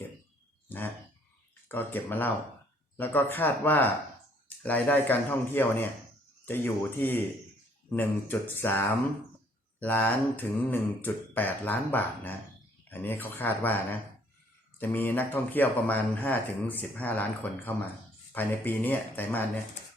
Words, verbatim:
เอ็ดนะก็เก็บมาเล่าแล้วก็คาดว่ารายได้การท่องเที่ยวเนี่ยจะอยู่ที่ หนึ่งจุดสาม ล้านถึง หนึ่งจุดแปด ล้านบาทนะอันนี้เขาคาดว่านะจะมีนักท่องเที่ยวประมาณ ห้าถึงสิบห้า ล้านคนเข้ามาภายในปีนี้ไตรมาสเนี่ย